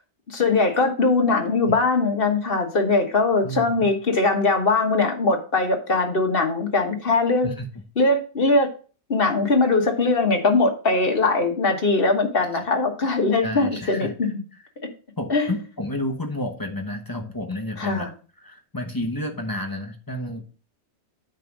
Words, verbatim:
ส่วนใหญ่ก็ดูหนังอยู่บ้านเหมือนกันค่ะ ส่วนใหญ่ก็อืช่วงนี้ม กิจกรรมยามว่างเนี่ยหมดไปกับการดูหนังกัน แค่เลือก เลือก เลือกหนังขึ้นมาดูสักเรื่องเนี่ย ก็หมดไปหลายนาทีแล้วเหมือนกันนะคะ กับการเลือกใช่ หนังชนิดหนึ่ง ผม ผมไม่รู้คุณหมวกเป็นไหมนะ แต่ของผมเนี่ยจะคเป็่นแบบะ บางทีเลือกมานานแล้วนะ นั่ง